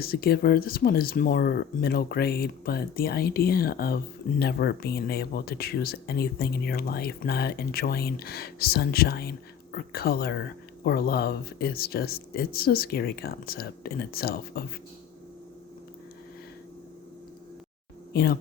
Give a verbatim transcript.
The Giver, this one is more middle grade, but the idea of never being able to choose anything in your life, not enjoying sunshine or color or love, is just, it's a scary concept in itself of, you know,